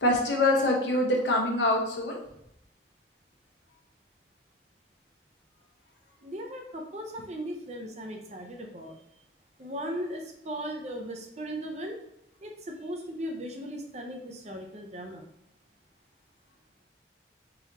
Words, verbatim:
festivals are cute that coming out soon. There are a couple of indie films I'm excited about. One is called uh, Whisper in the Wind. It's supposed to be a visually stunning historical drama.